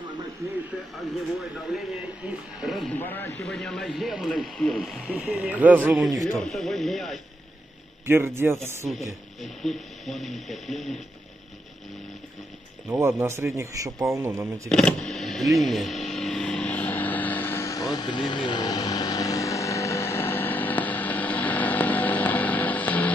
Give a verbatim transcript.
Мощнейшее огневое давление и разворачивание наземных сил. Газом у них там пердят, суки. Ну ладно, а средних еще полно, нам интересно. Длинные. Вот длинные.